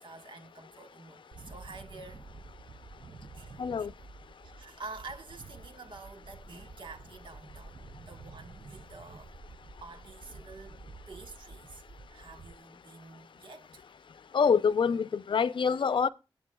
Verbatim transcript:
stars and comforting movies. So, hi there. Hello. Uh, I was just thinking about that new cafe downtown, the one with the artisanal pastries. Have you been yet? Oh, the one with the bright yellow art?